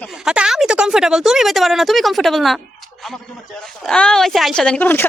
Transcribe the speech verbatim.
হ্যাঁ আমি তো কমফোর্টেবল, তুমি বইতে পারো না, তুমি কমফোর্টেবল না। ও আইসা আইসা জানি কোন